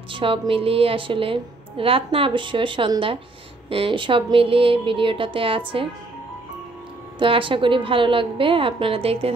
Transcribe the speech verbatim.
সব মিলিয়ে আসলে রাত না অবশ্য সন্ধ্যা, সব মিলিয়ে ভিডিওটাতে আছে। তো আশা করি ভালো লাগবে, আপনারা দেখতে